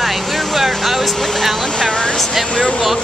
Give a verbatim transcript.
Hi, we were, I was with Alan Powers and we were walking